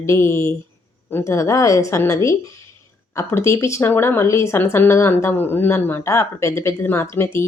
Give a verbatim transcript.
గడ్డి ఉంటుంది కదా సన్నది, అప్పుడు తీపిచ్చినా కూడా మళ్ళీ సన్న సన్నగా అంతా ఉందన్నమాట. అప్పుడు పెద్ద పెద్దది మాత్రమే తీ